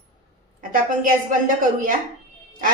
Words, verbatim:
आता आपण गॅस बंद करूया।